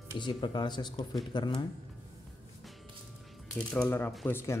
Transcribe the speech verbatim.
इसी प्रकार से इसको फिट करना है। हीट रोलर आपको इसके